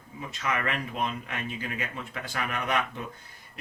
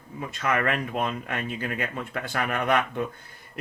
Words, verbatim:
much higher end one and you're going to get much better sound out of that. But